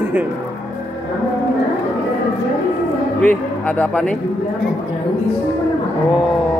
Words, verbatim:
Wih, ada apa nih? Oh.